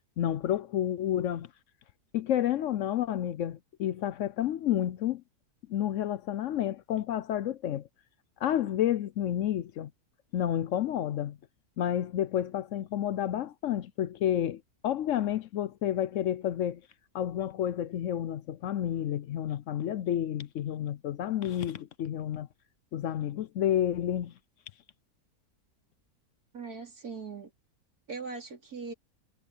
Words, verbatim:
não procuram. E querendo ou não, amiga, isso afeta muito no relacionamento com o passar do tempo. Às vezes, no início, não incomoda, mas depois passa a incomodar bastante, porque, obviamente, você vai querer fazer alguma coisa que reúna a sua família, que reúna a família dele, que reúna seus amigos, que reúna os amigos dele. Ai, assim, eu acho que